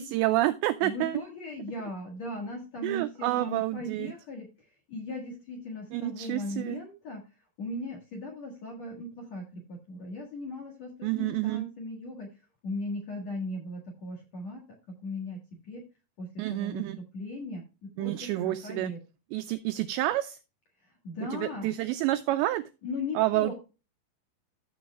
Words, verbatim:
села. В итоге я, да, нас там мы все мамы Обалдеть. поехали, и я действительно с того Ничего себе. момента у меня всегда была слабая, ну, плохая крепатура. Я занималась Мгм, восточными мгм. танцами, йогой. У меня никогда не было такого шпагата, как у меня теперь после того Мгм, мгм. выступления и после Ничего сорока себе. лет. И се и сейчас? У тебя ты Да, садишься на шпагат? ну не то. Обал